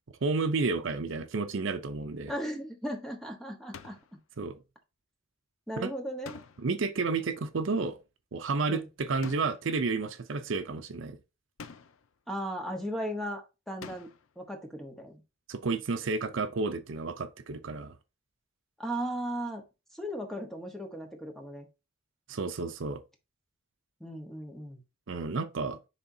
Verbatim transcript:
ホームビデオかよみたいな気持ちになると思うんで、そう。なるほどね。見ていけば見ていくほど、ハマるって感じはテレビよりもしかしたら強いかもしれない。ああ、味わいがだんだん分かってくるみたいな。そう、こいつの性格はこうでっていうのは分かってくるから。ああ、そういうの分かると面白くなってくるかもね。そうそうそう。うんうんうん。うん、なんか、